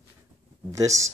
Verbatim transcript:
this